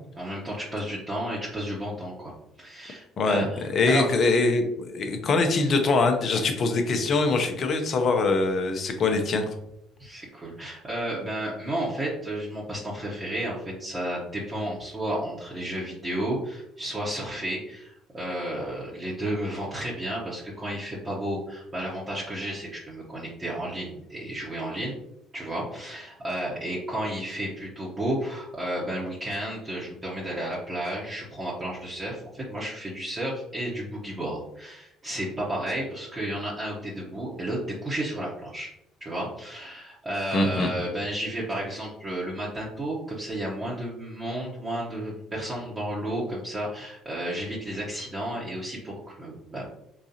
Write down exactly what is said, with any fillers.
En même temps, tu passes du temps et tu passes du bon temps, quoi. Ouais. Euh, Et, alors, et- et qu'en est-il de toi, hein? Déjà, tu poses des questions et moi, je suis curieux de savoir euh, c'est quoi les tiennes. c'est cool. Euh, ben, moi, en fait, euh, mon passe-temps préféré, en fait, ça dépend soit entre les jeux vidéo, soit surfer. Euh, les deux me vont très bien parce que quand il fait pas beau, ben, l'avantage que j'ai, c'est que je peux me connecter en ligne et jouer en ligne, tu vois. Euh, et quand il fait plutôt beau, euh, ben, le week-end, je me permets d'aller à la plage, je prends ma planche de surf. En fait, moi, je fais du surf et du boogie board. C'est pas pareil parce qu'il y en a un où t'es debout et l'autre t'es couché sur la planche. Tu vois? Mhm. Euh, ben, j'y vais par exemple le matin tôt, comme ça il y a moins de monde, moins de personnes dans l'eau, comme ça euh, j'évite les accidents et aussi pour que ben,